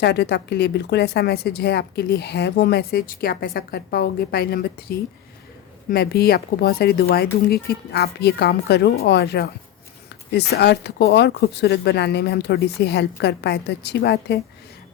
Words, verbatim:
चाह रहे हो तो आपके लिए बिल्कुल ऐसा मैसेज है, आपके लिए है वो मैसेज कि आप ऐसा कर पाओगे। पाइल नंबर थ्री, मैं भी आपको बहुत सारी दुआएं दूंगी कि आप ये काम करो और इस अर्थ को और खूबसूरत बनाने में हम थोड़ी सी हेल्प कर पाएँ तो अच्छी बात है।